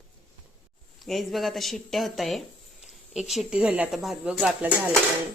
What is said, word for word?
गाईस बघा आता शिट्ट्या होत आहे, एक शिट्टी झाली, आता भात बघू आपला झाला आहे.